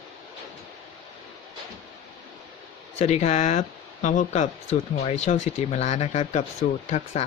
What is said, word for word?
สวัสดีครับมาพบกับสูตรหวยโชคสิทธิมาล้านนะครับกับสูตรทักษะ